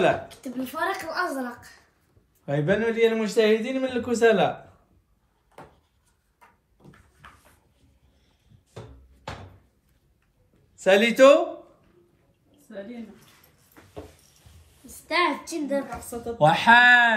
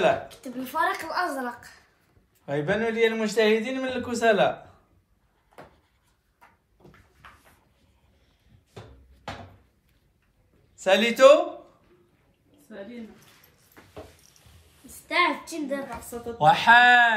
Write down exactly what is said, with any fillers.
لا كتب الفرق الأزرق. غيبانوا لي المجتهدين من الكسلاء. ساليتو؟ سالينا. استاذ كندر. وحال.